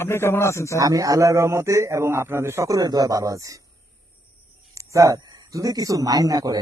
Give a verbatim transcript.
আপনি কেমন আছেন স্যার? আমি আল্লাহর রহমতে এবং আপনাদের সকলের দোয়া ভালো আছি। স্যার যদি কিছু মাইন্ড না করে